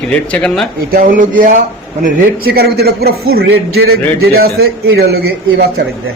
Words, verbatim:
Red checker না, এটা হলো গিয়া মানে রেড চেকার ভিতরে পুরো ফুল রেড যে যেটা আছে এইটা হলো গিয়ে এই বাচ্চাটা।